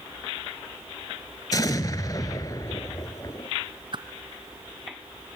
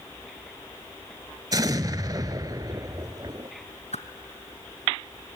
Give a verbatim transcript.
(no speech)